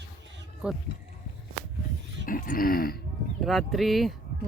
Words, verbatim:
रात्री